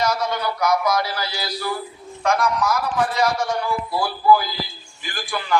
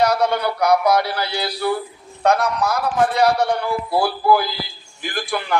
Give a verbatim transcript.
మర్యాదలను కాపాడిన యేసు తన మాన మర్యాదలను కోల్పోయి నిలుచున్నాడు.